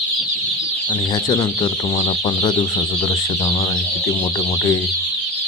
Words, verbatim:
आणि ह्याच्यानंतर तुम्हाला पंधरा दिवसाचं दृश्य जाणार आहे. किती मोठे मोठे